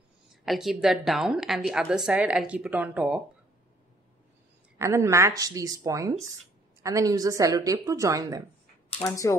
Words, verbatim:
I'll keep that down, and the other side I'll keep it on top. And then match these points and then use a sellotape to join them. Once you're